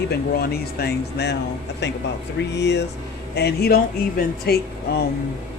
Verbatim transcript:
He's been growing these things now, I think about three years, and he don't even take um